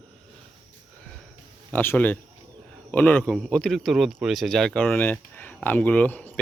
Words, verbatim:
আসলে অন্যরকম অতিরিক্ত রোদ পড়েছে, যার কারণে আমগুলো